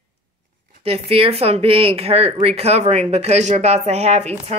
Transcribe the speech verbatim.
The fear from being hurt, recovering, because you're about to have eternal